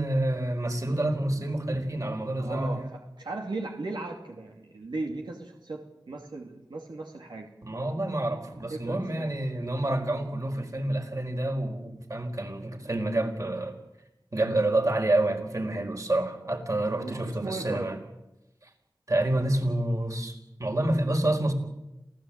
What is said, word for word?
آه، مثلوه ثلاث ممثلين مختلفين على مدار الزمن اه يعني. فمش عارف ليه الع- ليه العك كده يعني، ليه ليه كذا شخصيات تمثل تمثل نفس الحاجه. ما والله ما اعرف، بس المهم هتفرق. يعني ان هم رجعوهم كلهم في الفيلم الاخراني ده، وفاهم كان فيلم جاب جاب ايرادات عاليه قوي يعني، كان فيلم حلو الصراحه، حتى انا رحت والله شفته في اسمه ايه طيب؟ السينما. تقريبا اسمه والله ما في، بس هو اسمه